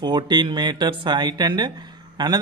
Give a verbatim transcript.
fourteen meters height and another